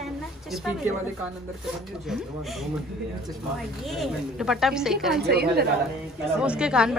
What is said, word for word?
वाले कान अंदर दुपट्टा भी सही कर, उसके कान